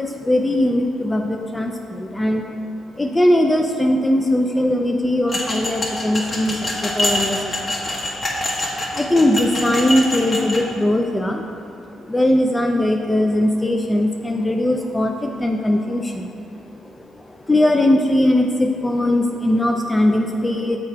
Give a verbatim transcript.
It's very unique to public transport and it can either strengthen social unity or highlight the tensions of the society. I think design plays a big role here. Well designed vehicles and stations can reduce conflict and confusion. Clear entry and exit points, enough standing space,